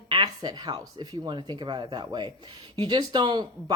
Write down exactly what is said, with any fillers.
asset house, if you want to think about it that way. You just don't buy